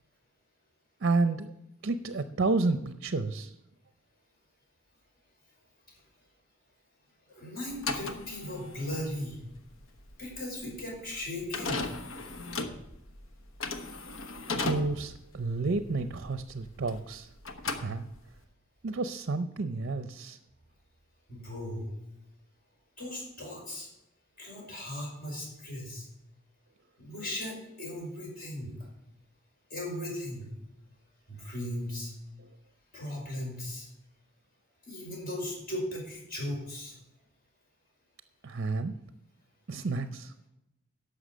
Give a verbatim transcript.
and clicked a thousand pictures. nine thirty were blurry because we kept shaking. Those late night hostel talks. uh, That was something else. Bro, those talks got half my stress. We shared everything. Everything. Dreams, problems, even those stupid jokes. And snacks.